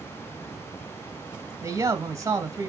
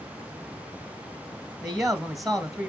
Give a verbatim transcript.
They yelled when they saw the three